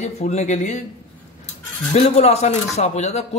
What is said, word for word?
ये फूलने के लिए बिल्कुल आसानी से साफ हो जाता है।